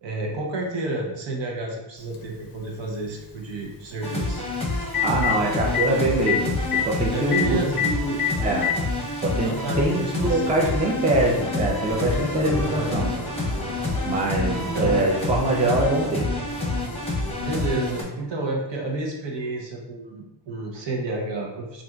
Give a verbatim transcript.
É, qual carteira C N H você precisa ter para poder fazer esse tipo de, de serviço? Ah, não, é carteira B três. Só tem que ter É, só tem, tem locais que nem pedem, é, tem locais que nem pedem habilitação. Mas, é, de forma geral, é bom ter. Beleza. Então, é porque a minha experiência com, com C N H profissional